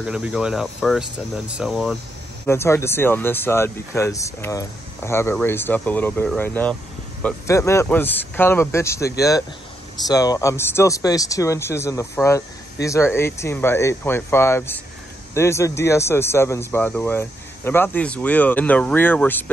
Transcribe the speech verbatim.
We're gonna be going out first and then so on. That's hard to see on this side because uh, I have it raised up a little bit right now. But fitment was kind of a bitch to get. So I'm still spaced two inches in the front. These are eighteen by eight point fives. These are D S O sevens, by the way. And about these wheels, in the rear we're spaced